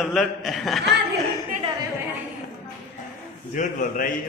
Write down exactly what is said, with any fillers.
सब लोग झूठ बोल रही है।